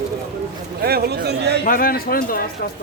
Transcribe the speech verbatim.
এই হলুদ ভাই ভাই সরেন তো আস্তে আস্তে